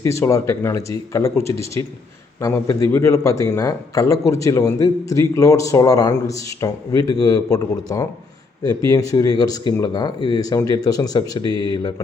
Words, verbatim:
Sri solar technology Kallakurichi district. நம்ம இப்போ இந்த வீடியோவில் பார்த்தீங்கன்னா கள்ளக்குறிச்சியில் வந்து three kilowatt solar on-grid system வீட்டுக்கு போட்டு கொடுத்தோம். பிஎம் சூரியகர் ஸ்கீமில் தான் இது செவன்ட்டி எயிட் தௌசண்ட் சப்சிடியில் பண்ணி